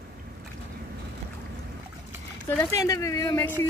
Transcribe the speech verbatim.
So that's the end of the video. Make sure you